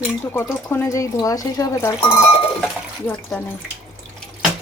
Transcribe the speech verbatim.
কিন্তু কতক্ষণে যেই ধোয়া শেষ হবে তার কোনো জটটা নেই।